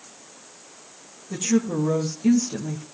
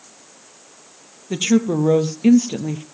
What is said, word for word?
The trooper rose instantly